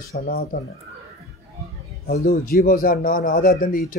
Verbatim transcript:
ಸನಾತನ. ಅದು ಜೀವಸ ನಾನು ಆದಾದಿಂದ ಈಚೆ